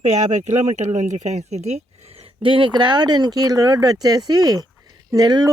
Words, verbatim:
యాభై కిలోమీటర్లు ఉంది ఫ్రెండ్స్ ఇది. దీనికి రావడానికి రోడ్డు వచ్చేసి నెల్లూరు